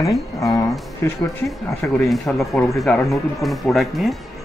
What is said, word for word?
শেষ করছি। আশা করি ইনশাআল্লাহ পরবর্তীতে আরও নতুন কোনো প্রোডাক্ট নিয়ে